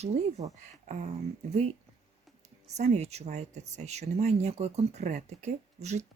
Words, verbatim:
можливо, ви самі відчуваєте це, що немає ніякої конкретики в житті.